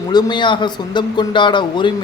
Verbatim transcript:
முழுமையாக சொந்தம் கொண்டாட உரிமை